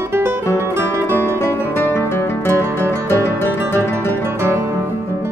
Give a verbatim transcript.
(no speech)